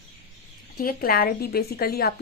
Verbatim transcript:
ठीक है। Clarity basically आपकी